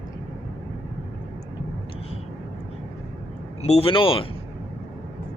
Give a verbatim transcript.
Moving on.